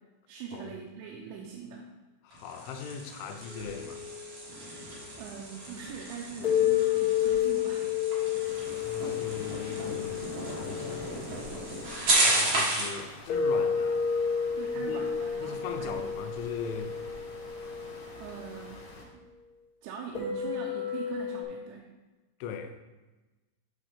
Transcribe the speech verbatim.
是这个类类类型的。好，它是茶几之类的吗？呃，不是，但是挺接近吧。这是软的。对，它是软的。那是放脚的吗？就是。呃，脚也，你说要也可以搁在上面，对。对。